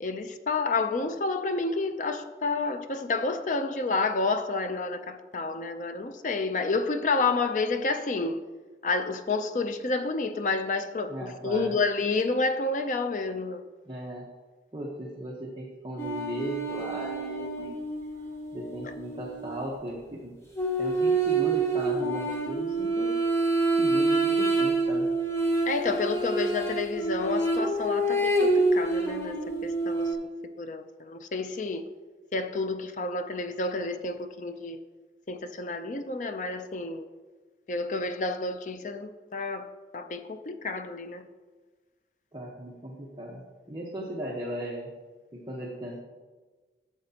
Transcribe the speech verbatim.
Eles falam, alguns falaram pra mim que acho que tá, tipo assim, tá gostando de ir lá, gosta lá, lá da capital, né? Agora eu não sei. Mas eu fui pra lá uma vez, é que assim, a- os pontos turísticos é bonito, mas mais pro, pro É, fundo claro. ali não é tão legal mesmo. Não. É, putz, se você tem que esconder lá, né? Tem, você tem muito assalto, eu fico, você não sente seguro de estar na rua, eu me sinto seguro cem por cento, sabe? É, então, pelo que eu vejo na televisão, a situação lá tá bem complicada, né? Dessa questão assim, de segurança. Não sei se, se é tudo que falam na televisão, que às vezes tem um pouquinho de sensacionalismo, né? Mas assim, pelo que eu vejo nas notícias, tá, tá bem complicado ali, né? Tá, muito complicado. E a sua cidade, ela é de quantos habitantes?